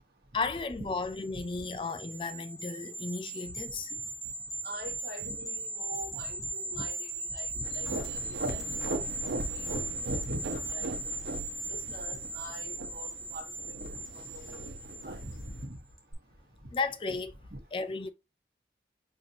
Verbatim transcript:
Are you involved in any uh, environmental initiatives? I try to be more mindful in my daily life, like learning less consuming food and business. I have also participated in some local cleanup drives. That's great. Every